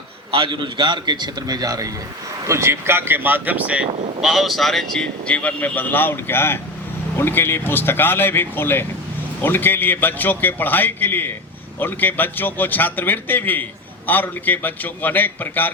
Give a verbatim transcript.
आज रोजगार के क्षेत्र में जा रही है। तो जीविका के माध्यम से बहुत सारे चीज जीवन में बदलाव उनके आए हैं। उनके लिए पुस्तकालय भी खोले हैं, उनके लिए बच्चों के पढ़ाई के लिए, उनके बच्चों को छात्रवृत्ति भी और उनके बच्चों को अनेक प्रकार